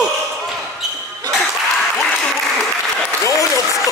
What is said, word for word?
영혼이 없어.